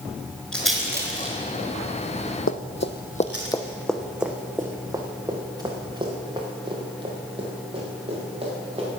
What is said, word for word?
(no speech)